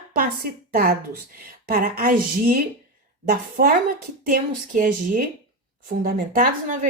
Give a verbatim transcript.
capacitados para agir da forma que temos que agir, fundamentados na verdade,